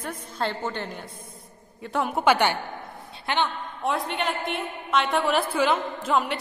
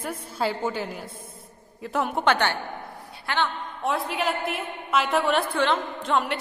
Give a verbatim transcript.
Hypotenuse, ये तो हमको पता है है ना। और इसमें क्या लगती है पाइथागोरस थ्योरम जो हमने